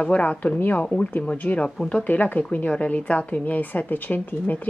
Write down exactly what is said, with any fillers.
Ho lavorato il mio ultimo giro appunto tela, che quindi ho realizzato i miei sette centimetri,